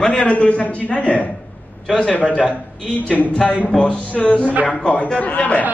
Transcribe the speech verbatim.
Mana ada tulisan Cinanya ya? Coba saya baca. I Cheng Tai Po Se Siang Ko. Itu artinya apa ya?